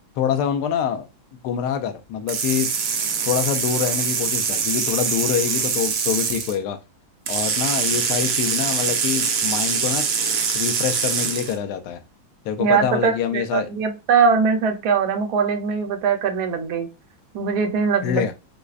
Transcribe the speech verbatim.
थोड़ा सा उनको ना गुमराह कर, मतलब कि थोड़ा सा दूर रहने की कोशिश कर, क्योंकि थोड़ा दूर रहेगी तो तो, तो भी ठीक होएगा। और ना ये सारी चीज़ ना मतलब कि माइंड को ना रिफ्रेश करने के लिए करा जाता है। तेरे को यार पता है पता मतलब कि हम ये सारे। ये पता है और मेरे साथ क्या हो रहा है, मैं कॉलेज में भी पता है करने लग गई। मुझे इतनी लत ले, लग